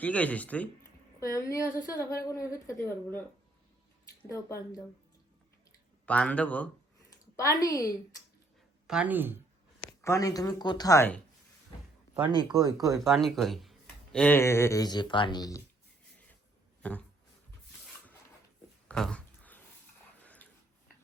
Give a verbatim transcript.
কি খাইছিস তুই? এমনি অসুস্থ, তারপরে কোনো ওষুধ খেতে পারবো না। দাও পান দাও। পান দেবো? পানি পানি পানি তুমি কোথায়? পানি কই কই পানি কই? এই যে পানি, খাও।